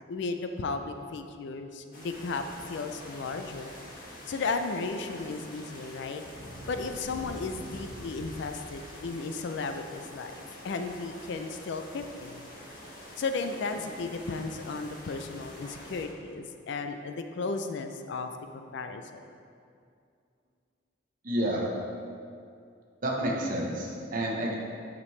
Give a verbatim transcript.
With the public figures, the gap feels larger. So the admiration is easier, right? But if someone is deeply invested in a celebrity's life, envy can still creep in. So the intensity depends on the personal insecurities and the closeness of the comparison. Yeah, that makes sense. And